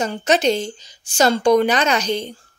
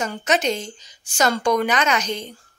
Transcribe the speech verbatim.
संकटे संपवणार आहे.